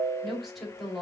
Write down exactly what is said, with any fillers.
Noakes took the